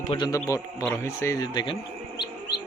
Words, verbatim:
পর্যন্ত বড় হয়েছে, এই যে দেখেন।